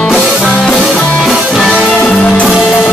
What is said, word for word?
(no speech)